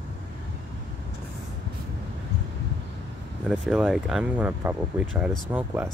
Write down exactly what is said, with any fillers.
But I feel like I'm gonna probably try to smoke less.